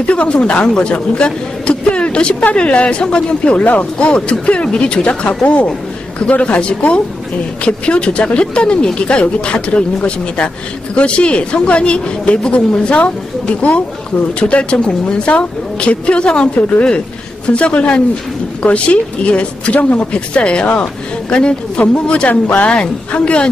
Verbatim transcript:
대표방송 나온 거죠. 그러니까 득표율도 십팔 일 날 선관위원회에 올라왔고 득표율 미리 조작하고 그거를 가지고 예, 개표 조작을 했다는 얘기가 여기 다 들어있는 것입니다. 그것이 선관위 내부 공문서 그리고 그 조달청 공문서 개표 상황표를 분석을 한 것이 이게 부정선거 백사예요. 그러니까는 법무부 장관 황교안